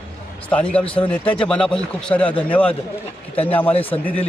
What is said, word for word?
स्थानिक आमच्या सर्व नेत्यांच्या मनापासून खूप सारे धन्यवाद की त्यांनी आम्हाला संधी दिली.